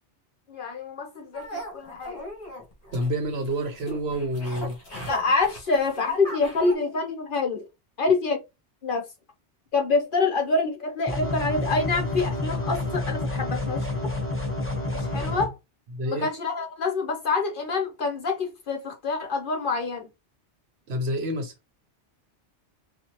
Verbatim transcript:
يعني ممثل ذكي في كل حاجه، كان بيعمل ادوار حلوه و لا عارف عارف يخلي يخلي حلو، عارف يكتب نفسه، كان بيختار الادوار اللي كانت لايقه عليه وكان عليه. اي نعم في افلام اصلا انا ما بحبهاش مش حلوه ما كانش لها لازمه، بس عادل امام كان ذكي في, في اختيار ادوار معينه. طب زي ايه مثلا؟